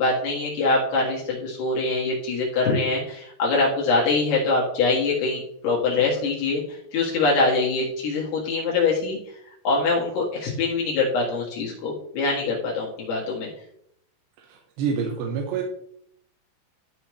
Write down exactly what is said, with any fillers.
बात नहीं है कि आप कार्यस्थल पे सो रहे हैं या चीज़ें कर रहे हैं। अगर आपको ज़्यादा ही है तो आप जाइए कहीं प्रॉपर रेस्ट लीजिए, फिर उसके बाद आ जाइए। चीज़ें होती हैं मतलब ऐसी, और मैं उनको एक्सप्लेन भी नहीं कर पाता हूँ उस चीज़ को, बयान नहीं कर पाता हूँ अपनी बातों में। जी, बिल्कुल, मेरे को एक